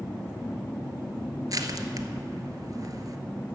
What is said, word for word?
(no speech)